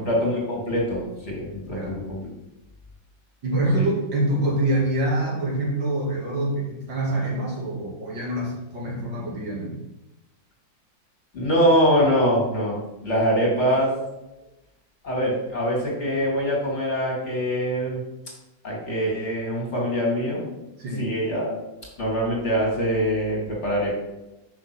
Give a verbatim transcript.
Un plato muy completo, sí, un plato Ya. muy completo. Y por ejemplo, tú, en tu cotidianidad, por ejemplo, Eduardo, ¿están las arepas o, o- o ya no las comes de forma cotidiana? No, no, no. Las arepas, a ver, a veces que voy a comer a que, a que un familiar mío, Sí. sí, ella normalmente hace preparar arepas.